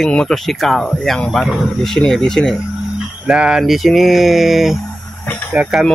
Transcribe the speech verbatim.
motosikal yang baru di sini di sini dan di sini akan